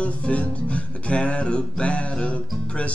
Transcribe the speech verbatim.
fit, a cat, a bat, a press.